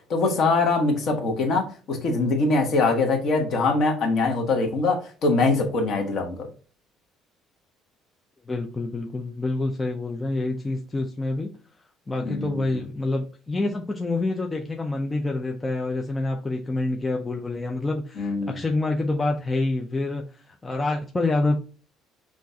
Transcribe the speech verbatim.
तो वो सारा मिक्सअप होके ना उसकी जिंदगी में ऐसे आ गया था कि यार जहां मैं अन्याय होता देखूंगा तो मैं ही सबको न्याय दिलाऊंगा। बिल्कुल बिल्कुल बिल्कुल सही बोल रहे हैं, यही चीज थी उसमें भी। बाकी तो हम्म। वही मतलब ये सब कुछ मूवी है जो देखने का मन भी कर देता है। और जैसे मैंने आपको रिकमेंड किया भूल भुलैया, मतलब हम्म। अक्षय कुमार की तो बात है ही। फिर राजपाल यादव